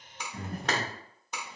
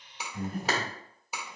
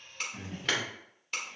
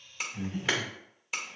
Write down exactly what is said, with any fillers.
(no speech)